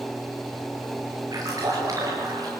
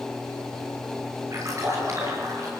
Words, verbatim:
(no speech)